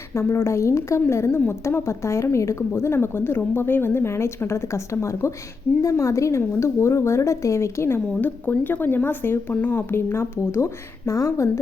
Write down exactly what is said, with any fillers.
நம்மளோட இன்கம்லேருந்து மொத்தமாக பத்தாயிரம் எடுக்கும்போது நமக்கு வந்து ரொம்பவே வந்து மேனேஜ் பண்ணுறது கஷ்டமாக இருக்கும். இந்த மாதிரி நம்ம வந்து ஒரு வருட தேவைக்கு நம்ம வந்து கொஞ்சம் கொஞ்சமாக சேவ் பண்ணோம் அப்படின்னா போதும். நான் வந்து